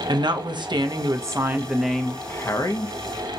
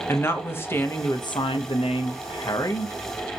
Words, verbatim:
And notwithstanding you had signed the name Harry?